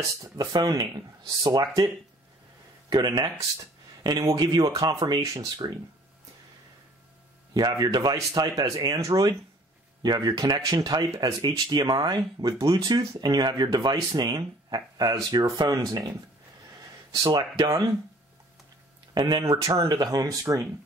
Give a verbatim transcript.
the phone name. Select it, go to next, and it will give you a confirmation screen. You have your device type as Android, you have your connection type as H D M I with Bluetooth, and you have your device name as your phone's name. Select Done, and then return to the home screen.